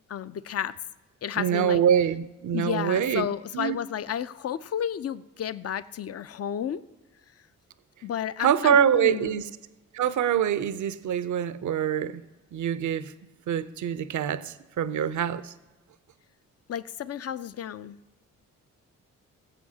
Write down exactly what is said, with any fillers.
um, the cats. It has been No like, way. No yeah. way. So so I was like, I hopefully you get back to your home, but How I'm I far away don't know. is how far away is this place where where you give food to the cats from your house? Like seven houses down.